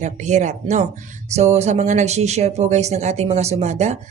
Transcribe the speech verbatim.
hirap. No? So, sa mga nag-share po guys ng ating mga sumada,